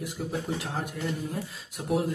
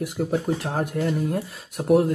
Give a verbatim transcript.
इसके ऊपर कोई चार्ज है या नहीं है। सपोज